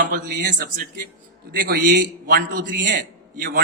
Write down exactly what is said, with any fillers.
example लिए हैं subset के, तो देखो ये वन टू थ्री है, ये वन